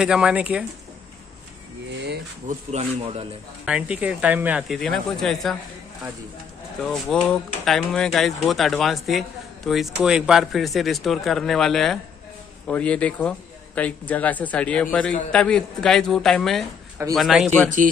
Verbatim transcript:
जमाने की है ये? बहुत पुरानी मॉडल है, नाइन्टी के टाइम में आती थी ना कुछ ऐसा। हाँ जी, तो वो टाइम में गाइस बहुत एडवांस थी, तो इसको एक बार फिर से रिस्टोर करने वाले हैं। और ये देखो कई जगह से सड़ी है, पर इतना भी गाइस वो टाइम में बनाई पर